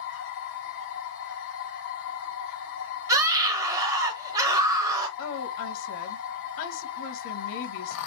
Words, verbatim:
Oh, I said, I suppose there may be